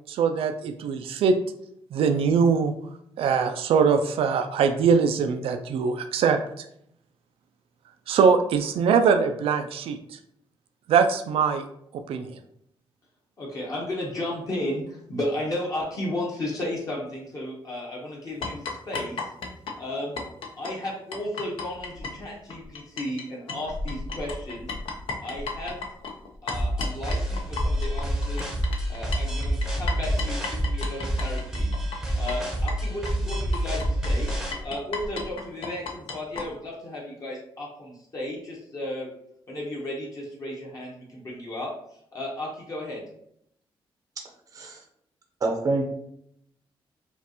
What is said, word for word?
so that it will fit the new uh, sort of uh, idealism that you accept. So it's never a blank sheet. That's my opinion. Okay, I'm going to jump in, but I know Aki wants to say something, so uh, I want to give him space. Um, I have also gone on to ChatGPT and asked these questions. I have uh, a license for some of the answers. Uh, I'm going to come back to you with a lot of clarity. Uh, Aki, what would you like to say? Uh, also, Doctor Vivek and Fadia, I would love to have you guys up on stage. Just uh, whenever you're ready, just raise your hands. We can bring you up. Uh, Aki, go ahead. Uh, thank